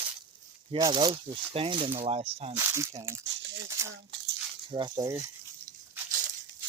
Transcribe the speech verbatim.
Yeah, those were standing the last time she came. There's, um, right there.